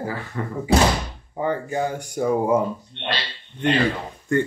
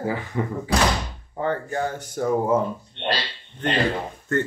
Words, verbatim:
Okay. All right, guys. So um, the the